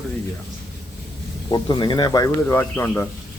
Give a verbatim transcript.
പൊട്ടുന്നു. ഇങ്ങനെ ബൈബിളിൽ ഒരു വാക്യമുണ്ട്,